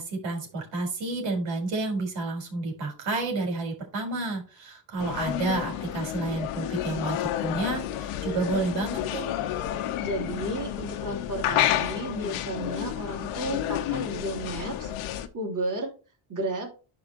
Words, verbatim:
Si transportasi dan belanja yang bisa langsung dipakai dari hari pertama. Kalau ada aplikasi layanan publik yang wajib punya, juga boleh banget nih. Jadi, untuk transportasi biasanya orang tuh pakai Google Maps, Uber, Grab,